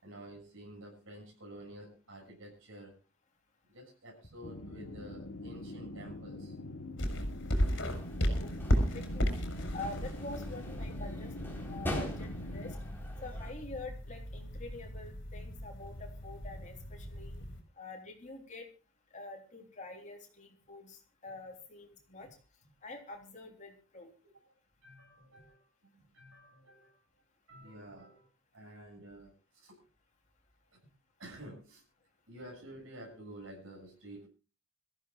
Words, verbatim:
you know, seeing the French colonial architecture just absorbed with the ancient temples. Yeah, because uh, that was one of my budget uh, budget list. So I heard like incredible things about the food, and especially, uh, did you get uh, to try a street foods uh, scenes much? I'm observed with pro. Yeah, and uh, you absolutely have to go like the street